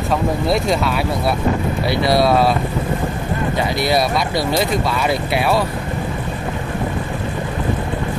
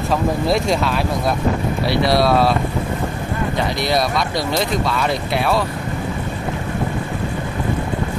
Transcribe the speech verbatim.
Xong đường lưới thứ hai mọi người ạ. Bây giờ chạy đi bắt đường lưới thứ ba để kéo.